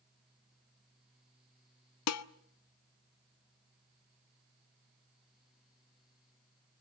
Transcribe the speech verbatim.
(no speech)